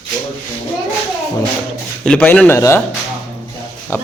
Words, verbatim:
వీళ్ళు పైన ఉన్నారా?